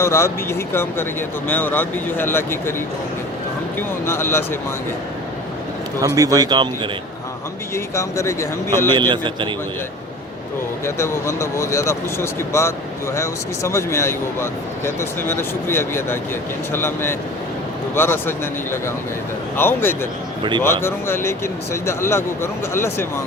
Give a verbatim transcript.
और आप भी यही काम करेंगे तो मैं और आप भी जो है अल्लाह के करीब होंगे, तो हम क्यों ना अल्लाह से मांगे, तो हम भी वही काम करें। हाँ, हम भी यही काम करेंगे, हम भी अल्लाह से करीब हो जाए। तो कहते हैं वो बंदा बहुत ज़्यादा खुश है, उसकी बात जो है उसकी समझ में आई वो बात, कहते उसने मेरा शुक्रिया भी अदा किया कि इंशाल्लाह मैं दोबारा सजदा नहीं लगाऊंगा, इधर आऊँगा, इधर दुआ करूँगा, लेकिन सजदा अल्लाह को करूँगा, अल्लाह से मांग